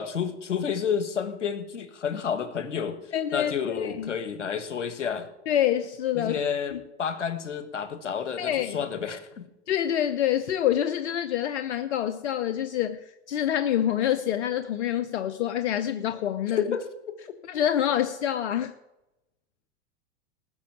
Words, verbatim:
除除非是身边最很好的朋友，对那就对对可以来说一下。对，是那的，些八竿子打不着的，那就对。算了呗。对对对，所以我就是真的觉得还蛮搞笑的，就是就是他女朋友写他的同人小说，而且还是比较黄的，我就觉得很好笑啊。